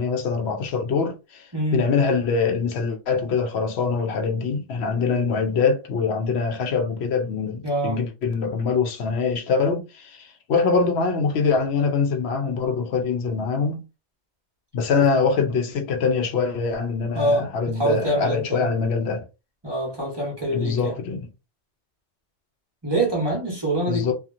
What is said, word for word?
مثلا أربعتاشر دور، مم. بنعملها ال- المسلحات وكده، الخرسانة والحاجات دي. احنا عندنا المعدات وعندنا خشب وكده، بن- اه بنجيب العمال والصناعية يشتغلوا، واحنا برضو معاهم وكده. يعني انا بنزل معاهم برضو، اخواتي ينزل معاهم. بس انا واخد سكة تانية شوية، يعني ان انا اه حابب بتحاول تعمل ابعد شوية انت، عن المجال ده. اه بتحاول تعمل كارير ليك بالظبط يعني. كده. ليه؟ طب مع ان الشغلانه دي بالظبط.